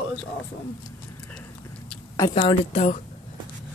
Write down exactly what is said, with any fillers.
That was awesome. I found it though.